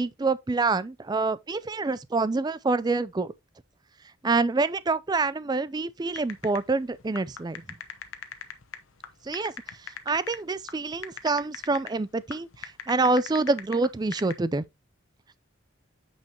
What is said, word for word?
to a plant, uh, we feel responsible for their growth. And when we talk to animal, we feel important in its life. So yes, I think this feelings comes from empathy and also the growth we show to them.